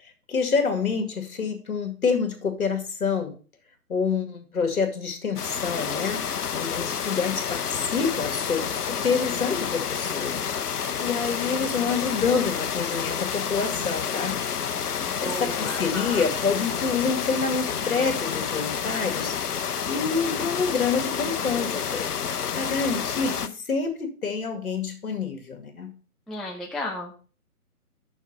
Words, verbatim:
Que geralmente é feito um termo de cooperação, ou um projeto de extensão, né, onde os estudantes participam sob supervisão de professores. E aí eles vão ajudando no atendimento à população, tá? Essa parceria pode incluir um treinamento prévio dos voluntários e um cronograma de plantões até, para garantir que sempre tem alguém disponível, né? Ah, legal.